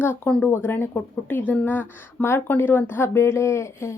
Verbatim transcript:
ಹಾಕ್ಕೊಂಡು ಒಗ್ಗರಣೆ ಕೊಟ್ಬಿಟ್ಟು ಇದನ್ನು ಮಾಡ್ಕೊಂಡಿರುವಂತಹ ಬೇಳೆ